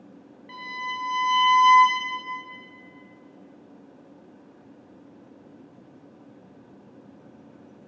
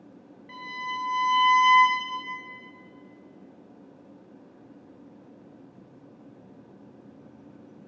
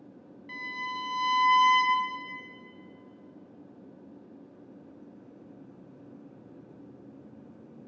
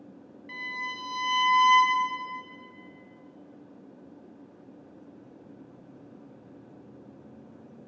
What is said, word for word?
(no speech)